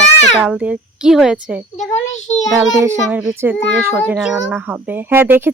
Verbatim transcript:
আজকে ডাল দিয়ে কি হয়েছে, ডাল দিয়ে শিমের বিচি দিয়ে সজনে রান্না হবে। হ্যাঁ দেখে